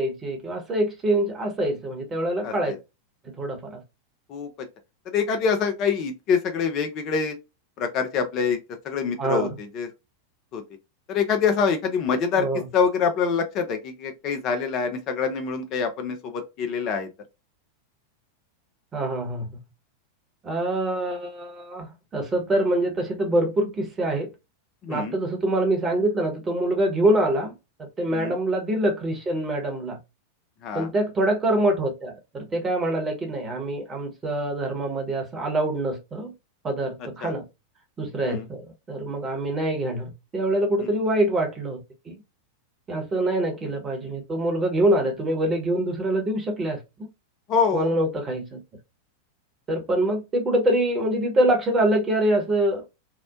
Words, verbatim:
द्यायचे किंवा असं एक्सचेंज असायचं म्हणजे त्यावेळेला असायचं. कळायचं थोडंफार असं. खूपच छान. तर एखादी असं काही इतके सगळे वेगवेगळे प्रकारचे आपले इथे सगळे मित्र हां. होते जे होते. तर एखादी असा एखादी मजेदार हो. किस्सा वगैरे आपल्याला लक्षात आहे, की की काही झालेला आहे आणि सगळ्यांनी मिळून काही आपण सोबत केलेलं आहे तर? हां, हां, हां, हां. अ, तसं तर म्हणजे तसे तर भरपूर किस्से आहेत. पण हं, आता जसं तुम्हाला मी सांगितलं ना, तर तो मुलगा घेऊन आला, तर ते हं. मॅडमला दिलं ख्रिश्चन मॅडमला. पण हां. त्या थोड्या कर्मठ होत्या. तर ते काय म्हणाल्या, की "नाही, आम्ही आमच्या धर्मामध्ये असं अलाउड नसतं पदार्थ अच्छा. खाणं दुसऱ्या हं. ह्याचं, तर मग आम्ही नाही घेणार." त्यावेळेला हं. कुठेतरी वाईट वाटलं होतं, की की असं नाही ना केलं पाहिजे. म्हणजे तो मुलगा घेऊन आलाय, तुम्ही भले घेऊन दुसऱ्याला देऊ शकले असते. हो. तुम्हाला नव्हतं खायचं तर. तर पण मग ते कुठेतरी म्हणजे तिथं लक्षात आलं, की अरे असं